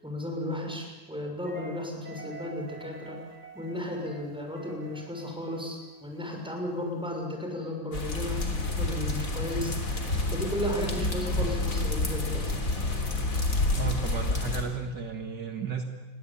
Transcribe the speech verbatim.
والنظام الوحش والضرب اللي بيحصل في استقبال الدكاترة، ومن ناحية الرواتب اللي مش كويسة خالص، ومن ناحية التعامل برضه بعض الدكاترة اللي أكبر مننا اللي مش كويس، فدي كلها حاجات مش كويسة خالص في مصر. اه طبعا حاجة لازم يعني الناس